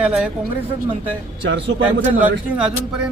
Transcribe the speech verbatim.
काँग्रेसच म्हणत आहे चारशे पार मध्ये लॉन्चिंग अजूनपर्यंत